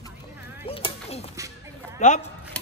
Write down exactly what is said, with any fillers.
Lớp